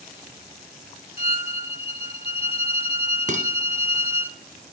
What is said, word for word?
(no speech)